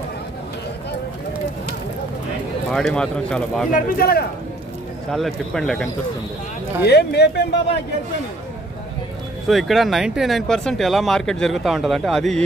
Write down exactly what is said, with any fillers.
Body మాత్రం చాలా బాగుంది, చాలా తిప్పండిలే కనిపిస్తుంది. సో ఇక్కడ నైంటీ నైన్ పర్సెంట్ ఎలా మార్కెట్ జరుగుతూ ఉంటుంది అంటే అది